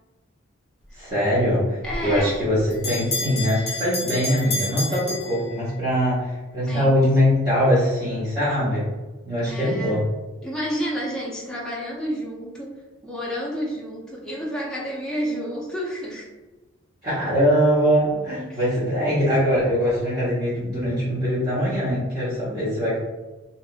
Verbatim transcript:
Sério? Eu acho que É, você tem sim. Acho que faz bem, amiga. Não só pro corpo, mas pra, pra saúde mente. mental, assim, sabe? Eu acho que é É, boa. imagina a gente trabalhando junto, morando junto, indo pra academia junto. Caramba! Pois é, agora eu gosto de ir na academia durante o período da manhã, hein? Quero saber se vai